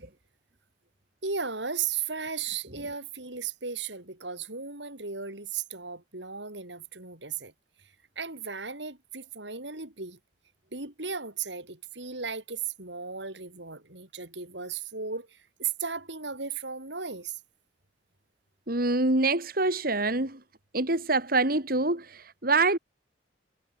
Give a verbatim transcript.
Yes, fresh air feels special because humans rarely stop long enough to notice it. And when it we finally breathe deeply outside, it feels like a small reward nature gave us for stepping away from noise. Mm, next question. It is uh, funny too. Why